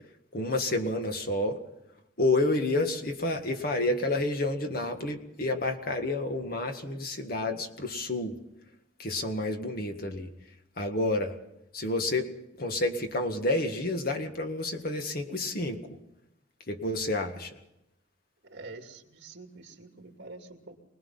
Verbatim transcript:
com uma semana só, ou eu iria e, fa- e faria aquela região de Nápoles e abarcaria o máximo de cidades para o sul, que são mais bonitas ali. Agora, se você consegue ficar uns dez dias, daria para você fazer cinco e cinco. O que que você acha? É, esse de cinco e cinco me parece um pouco